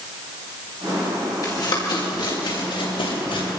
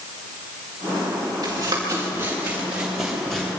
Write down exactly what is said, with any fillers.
(no speech)